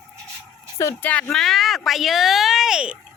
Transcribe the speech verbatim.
สุดจัดมากไปเย้ย